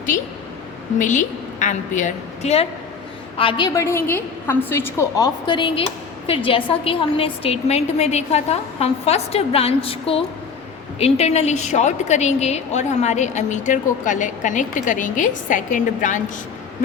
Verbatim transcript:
Fifty milli ampere. Clear. आगे बढ़ेंगे, हम स्विच को ऑफ करेंगे। फिर जैसा कि हमने स्टेटमेंट में देखा था, हम फर्स्ट ब्रांच को इंटरनली शॉर्ट करेंगे और हमारे एमीटर को कनेक्ट करेंगे सेकेंड ब्रांच